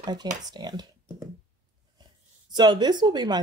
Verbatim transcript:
I can't stand. So this will be my